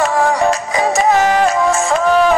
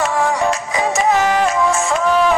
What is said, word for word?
and I will fall.